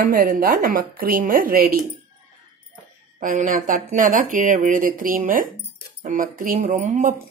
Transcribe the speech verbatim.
இருந்தா நம்ம cream ready. பாருங்க நான் தட்டினாதான் கீழே விழுது cream. நம்ம cream ரொம்ப